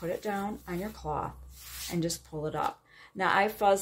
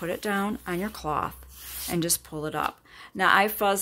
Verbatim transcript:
put it down on your cloth and just pull it up. Now I fuzz